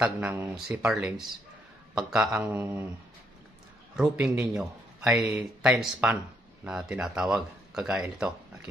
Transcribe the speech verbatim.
tag ng Siparlinks pagka ang roofing ninyo ay tile span na tinatawag, kagaya nito.